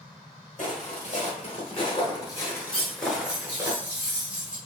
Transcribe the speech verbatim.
(no speech)